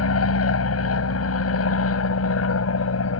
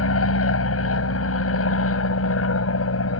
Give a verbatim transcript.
(no speech)